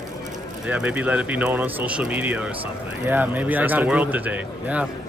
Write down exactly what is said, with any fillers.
Yeah, maybe let it be known on social media or something. Yeah, maybe I got. That's the world today. Yeah.